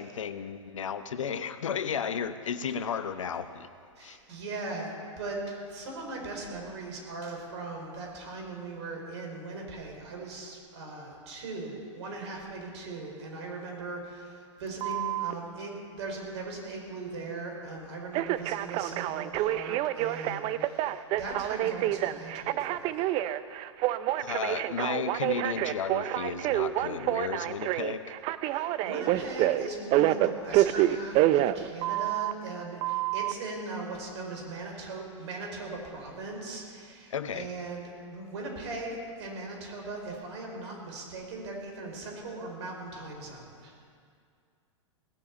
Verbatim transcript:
thing now today. But yeah, here, it's even harder now. Yeah, but some of my best memories are from that time when we were in Winnipeg. I was uh, two, one and a half, maybe two, and I remember visiting, um, ig- there's a, there was an igloo there. Um, I remember this is Catphone calling to wish you and your family the best this holiday season, and a Happy New Year. For more information, uh, call one eight hundred, four five two, one four nine three. Happy holidays. Wednesday, eleven fifty a m It's in uh, what's known as Manitoba, Manitoba Province. Okay. And Winnipeg and Manitoba, if I am not mistaken, they're either in Central or Mountain Time Zone.